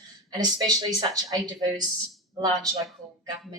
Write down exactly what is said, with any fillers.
and especially such a diverse, large local government